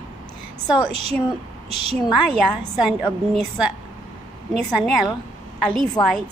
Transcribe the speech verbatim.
So Shim, Shemaiah, son of Nisa, Nesanel, a Levite,